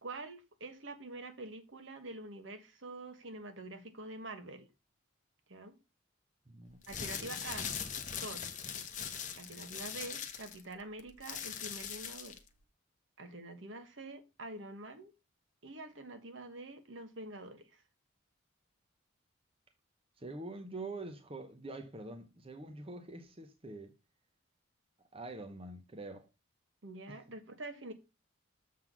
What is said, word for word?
¿Cuál es la primera película del universo cinematográfico de Marvel? ¿Ya? Alternativa A, Thor. Alternativa B, Capitán América, el primer Vengador. Alternativa C, Iron Man. Y alternativa D, Los Vengadores. Según yo es... Ay, perdón. Según yo es este... Iron Man, creo. Ya, respuesta definitiva.